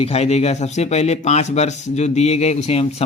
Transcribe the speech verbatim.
दिखाई देगा। सबसे पहले पाँच वर्ष जो दिए गए उसे हम